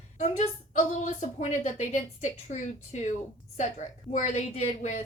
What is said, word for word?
I'm just a little disappointed that they didn't stick true to Cedric, where they did with